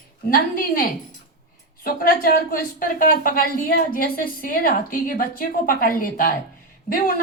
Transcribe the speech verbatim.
नंदी ने शुक्राचार्य को इस प्रकार पकड़ लिया जैसे शेर हाथी के बच्चे को पकड़ लेता है। वे